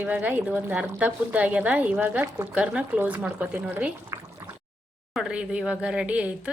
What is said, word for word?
ಇವಾಗ ಇದು ಒಂದು ಅರ್ಧ ಕುದ್ದಾಗ್ಯದ. ಇವಾಗ ಕುಕ್ಕರ್ನ ಕ್ಲೋಸ್ ಮಾಡ್ಕೋತೀನಿ ನೋಡ್ರಿ. ನೋಡ್ರಿ ಇದು ಇವಾಗ ರೆಡಿ ಆಯಿತು.